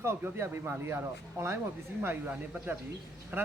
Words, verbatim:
ကောက်ပြောပြပေးမှလေးကတော့ online ပေါ်ပစ္စည်းမှာယူတာနဲ့ပတ်သက်ပြီး